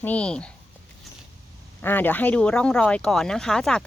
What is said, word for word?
นี่อ่าเดี๋ยวให้ดูร่องรอยก่อนนะคะจาก